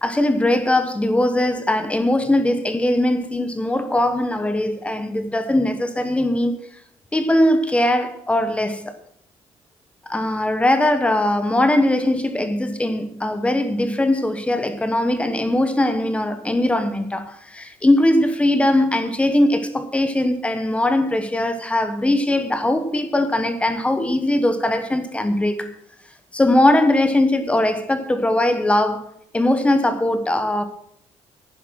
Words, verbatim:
Actually, breakups, divorces, and emotional disengagement seems more common nowadays, and this doesn't necessarily mean people care or less. Uh, rather, uh, modern relationship exist in a very different social, economic, and emotional enviro- environment. Uh, Increased freedom and changing expectations and modern pressures have reshaped how people connect and how easily those connections can break. So, modern relationships are expect to provide love, emotional support, uh,